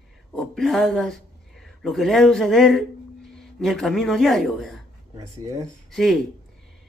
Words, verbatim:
o plagas, lo que le ha de suceder en el camino diario, ¿verdad? Así es. Sí.